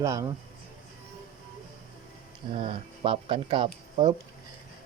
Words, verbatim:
หลังอ่าปรับกันกลับปุ๊บ